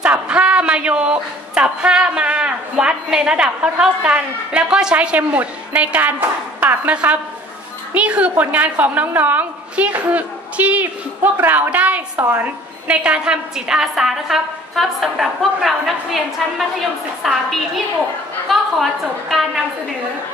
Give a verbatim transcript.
จับผ้ามาโยจับผ้ามาวัดในระดับเท่าๆกันแล้วก็ใช้เข็มหมุดในการปักนะครับนี่คือผลงานของน้องๆที่คือที่พวกเราได้สอนในการทำจิตอาสานะครับครับสำหรับพวกเรานักเรียนชั้นมัธยมศึกษาปีที่หกก็ขอจบการนำเสนอ